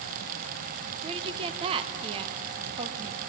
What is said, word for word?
Where did you get that? He asked, poking